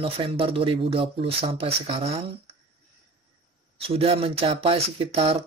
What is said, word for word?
November dua ribu dua puluh sampai sekarang sudah mencapai sekitar